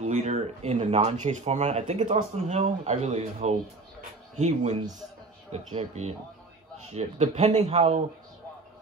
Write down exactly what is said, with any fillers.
leader in the non-chase format. I think it's Austin Hill. I really hope he wins the championship. Depending how